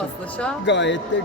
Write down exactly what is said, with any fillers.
Paslaşa. Gayet de